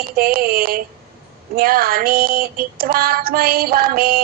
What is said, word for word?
ज्ञानी त्वात्मैव मे